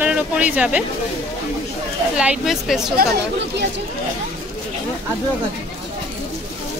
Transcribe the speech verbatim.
এর উপরই যাবে লাইট ওয়েট পেস্টেল কালার।